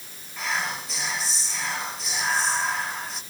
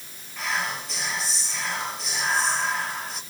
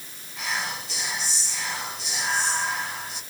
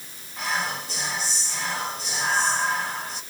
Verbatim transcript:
Helter Skelter.